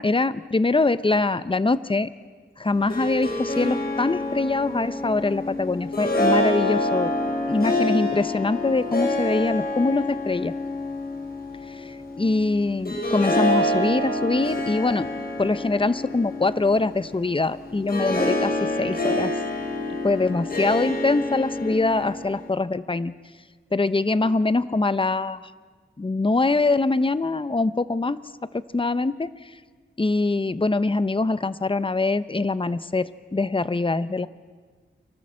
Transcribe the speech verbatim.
Era primero ver la, la noche, jamás había visto cielos tan estrellados a esa hora en la Patagonia, fue maravilloso, imágenes impresionantes de cómo se veían los cúmulos de estrellas. Y comenzamos a subir, a subir, y bueno, por lo general son como cuatro horas de subida, y yo me demoré casi seis horas. Fue demasiado intensa la subida hacia las Torres del Paine, pero llegué más o menos como a las nueve de la mañana, o un poco más aproximadamente, y bueno, mis amigos alcanzaron a ver el amanecer desde arriba, desde la